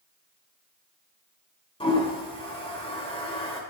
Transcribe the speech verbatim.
(no speech)